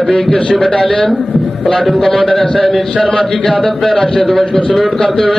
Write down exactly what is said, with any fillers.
के सी battalion platoon commander S I Anil Sharma की क़यादत में राष्ट्रीय ध्वज को सैल्यूट करते हुए